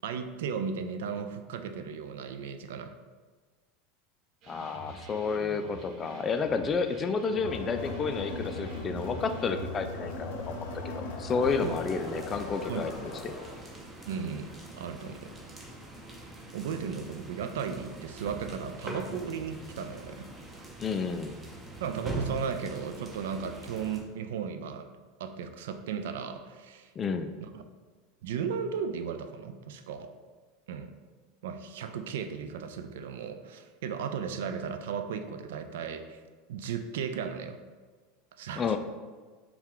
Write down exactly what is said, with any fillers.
相手を見て値段をふっかけてるようなイメージかな。ああ、そういうことか。いや、なんかじゅ地元住民大体こういうのいくらするっていうの分かってる時書いてないからとか思ったけど、そういうのもあり得るね、観光客相手にして。うん、うん、あると思う。覚えてるのも屋台に行って座ってたらタバコ売りに来たんだよね。うん、うん。タバコ吸わないけど、ちょっとなんか興味本位があって腐ってみたら、うん、なんかじゅうまんトンって言われたかな、確か。うん。まあ、ひゃくケー って言い方するけども、けど後で調べたらタバコいっこでだいたいじゅっケーくらいなのよ。